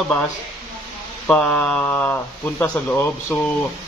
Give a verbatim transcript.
labas pa punta sa loob. So